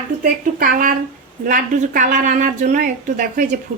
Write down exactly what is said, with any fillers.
লাড্ডুতে একটু colour লাড্ডুর colour আনার জন্য একটু দেখো এই যে